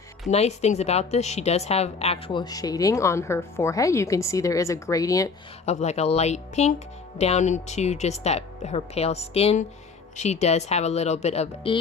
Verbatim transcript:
Nice things about this, she does have actual shading on her forehead. You can see there is a gradient of like a light pink down into just that her pale skin. She does have a little bit of